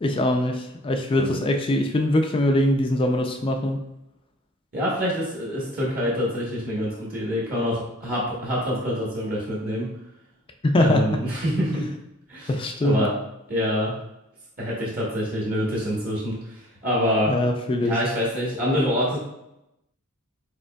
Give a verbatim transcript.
Ich auch nicht. Ich würde das actually, ich bin wirklich am Überlegen, diesen Sommer das zu machen. Ja, vielleicht ist, ist Türkei tatsächlich eine ganz gute Idee. Kann man auch Haar- Haartransplantation gleich mitnehmen. Ähm, Das stimmt. aber ja, das hätte ich tatsächlich nötig inzwischen. Aber Ja, fühle ja, ich ich. weiß nicht, andere Orte